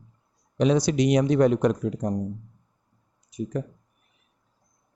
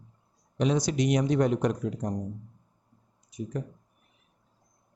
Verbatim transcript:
पहले असीं D M की वैल्यू कैलकुलेट करनी है। ठीक है,